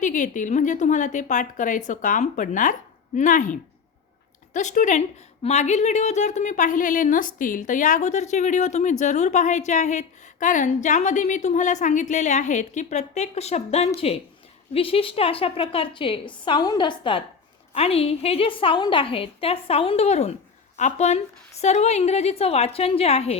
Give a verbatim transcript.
येतील, म्हणजे तुम्हाला ते पाठ करायचं काम पडणार नाही. तर स्टुडंट, मागील व्हिडिओ जर तुम्ही पाहिलेले नसतील तर या अगोदरचे व्हिडिओ तुम्ही जरूर पाहायचे आहेत, कारण ज्यामध्ये मी तुम्हाला सांगितलेले आहेत की प्रत्येक शब्दांचे विशिष्ट अशा प्रकारचे साऊंड असतात आणि हे जे साऊंड आहेत त्या साऊंडवरून आपण सर्व इंग्रजीचं वाचन जे आहे